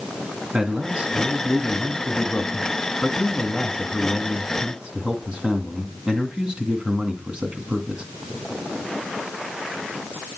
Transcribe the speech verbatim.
At last Harry made a run for the brook, but Bruno laughed at her long attempts to help his family, and refused to give her money for such a purpose.